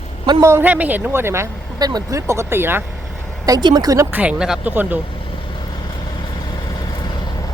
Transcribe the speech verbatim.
มันมองแทบไม่เห็นทุกคนเห็นไหมมันเป็นเหมือนพื้นปกตินะแต่จริงๆมันคือน้ำแข็งนะครับทุกคนดู